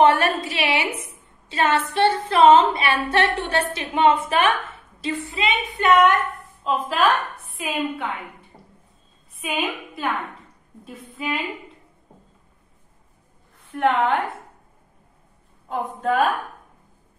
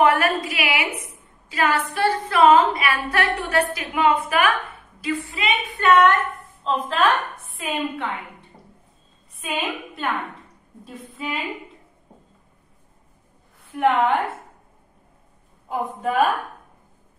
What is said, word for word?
pollen grains transfer from anther to the stigma of the different flower of the same kind, same plant. Different flower of the